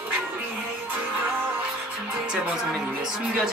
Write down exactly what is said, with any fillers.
박재범 선배님의 숨겨진